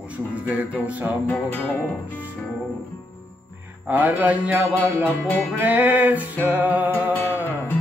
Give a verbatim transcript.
sus dedos amorosos arañaba la pobreza.